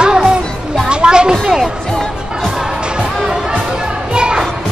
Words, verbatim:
先生。